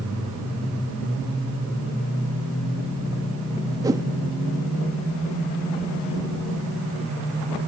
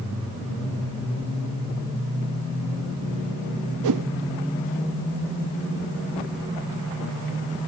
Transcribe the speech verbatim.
(no speech)